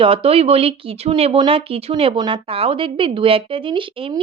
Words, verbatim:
যতই বলি কিছু নেব না কিছু নেব না তাও দেখবি দু একটা জিনিস এমনি